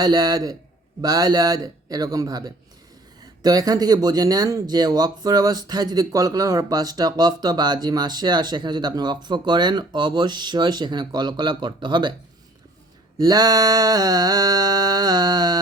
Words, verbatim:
Balad Balad এরকমভাবে। তো এখান থেকে বুঝে নেন যে ওয়াকফের অবস্থায় যদি কলকলা হওয়ার পাঁচটা কফ তো বা জিম আসে আর সেখানে যদি আপনি ওয়াকফ করেন অবশ্যই সেখানে কলকলা করতে হবে। লা